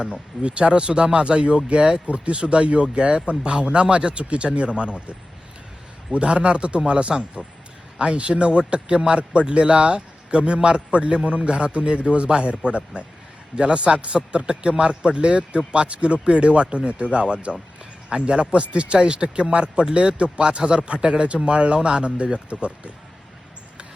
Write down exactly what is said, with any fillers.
विचार सुद्धा माझा योग्य आहे, कृती सुद्धा योग्य आहे, पण भावना माझ्या चुकीच्या निर्माण होते. उदाहरणार्थ तुम्हाला सांगतो, ऐंशी नव्वद टक्के मार्क पडलेला कमी मार्क पडले म्हणून घरातून एक दिवस बाहेर पडत नाही. ज्याला साठ सत्तर टक्के मार्क पडले तो पाच किलो पेढे वाटून येतो गावात जाऊन, आणि ज्याला पस्तीस चाळीस टक्के मार्क पडले तो पाच हजार फटाकड्याची माळ लावून आनंद व्यक्त करतोय.